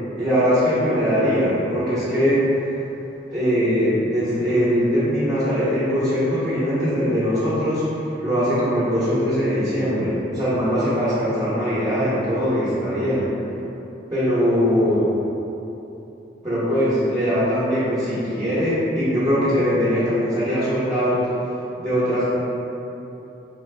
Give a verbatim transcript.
La verdad es que no me daría, porque es que eh, el, el termina, o sea, el, el concierto que viene antes del de nosotros lo hace como el doce o trece de diciembre. O sea, el man lo hace para descansar Navidad y todo, y está bien. Pero, pero pues le da también, pues si quiere, y yo creo que se vendería, también salía sold out de otras